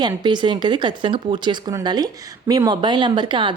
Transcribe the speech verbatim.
NPC అనేది ఖచ్చితంగా పూర్తి చేసుకుని ఉండాలి. మీ మొబైల్ నెంబర్కి